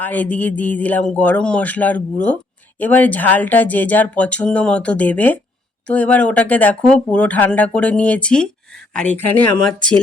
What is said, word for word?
আর এদিকে দিয়ে দিলাম গরম মশলার গুঁড়ো। এবারে ঝালটা যে যার পছন্দ মতো দেবে। তো এবার ওটাকে দেখো পুরো ঠান্ডা করে নিয়েছি। আর এখানে আমার ছেলে